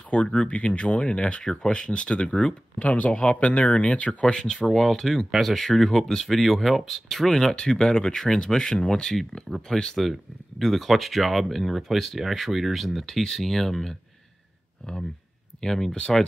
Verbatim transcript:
Discord group you can join and ask your questions to the group. Sometimes I'll hop in there and answer questions for a while too. Guys, I sure do hope this video helps. It's really not too bad of a transmission once you replace the, do the clutch job and replace the actuators and the T C M. Um, yeah, I mean, besides